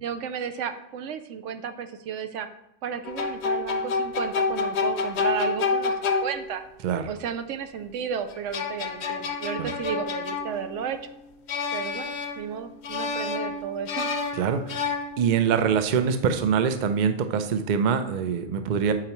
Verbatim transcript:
Y aunque me decía: "Ponle cincuenta pesos", y yo decía: "¿Para qué voy a meter al banco cincuenta cuando me puedo comprar algo con los cincuenta?". Claro. O sea, no tiene sentido, pero ahorita ya lo entiendo. Y ahorita sí digo, debiste haberlo hecho. Pero bueno, ni modo, uno aprende de todo eso. Claro. Y en las relaciones personales también tocaste el tema, eh, me podría